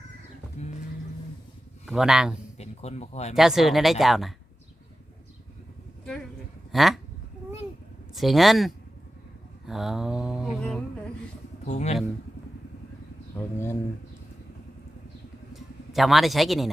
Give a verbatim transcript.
บ่นางเป็นคนบ่ค่อยเจ้าซื้อในได้เจ้าน่ะฮะซื้อเงินอ๋อผู้เงินผู้เงินเจ้ามาได้ใช้กี่นี่